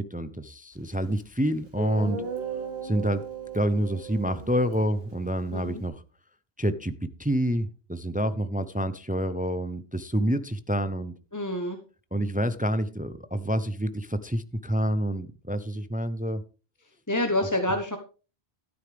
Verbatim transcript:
Und das ist halt nicht viel und sind halt, glaube ich, nur so sieben, acht Euro. Und dann habe ich noch ChatGPT, das sind auch nochmal zwanzig Euro. Und das summiert sich dann und, Mhm. und ich weiß gar nicht, auf was ich wirklich verzichten kann. Und weißt du, was ich meine? So, Ja, du hast ja gerade schon